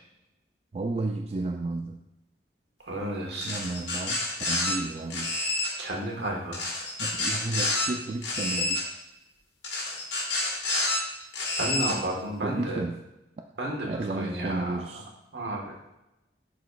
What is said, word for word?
Vallahi kimse inanmazdı. Öyle mi diyorsun? İnanmazlar. Kendi değil abi. Kendi kaybı. Nasıl bir polis kendi. Ben ne yapardım? Ben de, ben de Bitcoin ya. Abi.